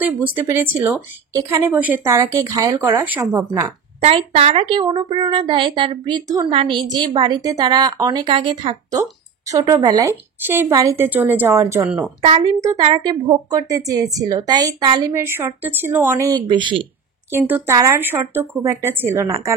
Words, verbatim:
শক্তই বুঝতে পেরেছিল এখানে বসে তারাকে ঘায়েল করা সম্ভব না। তাই তারাকে অনুপ্রেরণা দেয় তার বৃদ্ধ নানি যে বাড়িতে তারা অনেক আগে থাকতো ছোটবেলায়, সেই বাড়িতে চলে যাওয়ার জন্য। তালিম তো তারাকে ভোগ করতে চেয়েছিল, তাই তালিমের শর্ত ছিল অনেক বেশি, কিন্তু তারার শর্ত খুব একটা ছিল না।